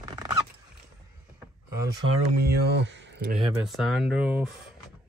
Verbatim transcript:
Alfa Romeo, we have a sunroof,